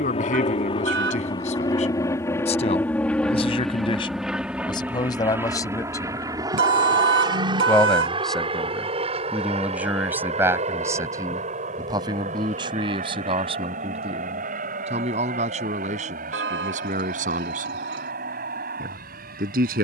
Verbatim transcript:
You are behaving in a most ridiculous fashion. But still, this is your condition. I suppose that I must submit to it. Well then, said Grover, leaning luxuriously back in his settee and puffing a blue tree of cigar smoke into the air. Tell me all about your relations with Miss Mary Saunderson. Yeah. The details